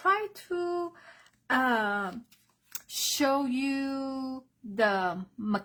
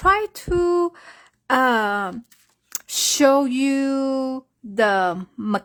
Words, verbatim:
try to uh, show you the